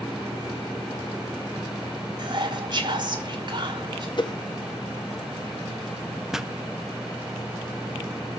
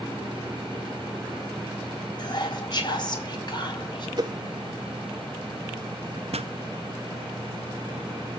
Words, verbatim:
You have just begun.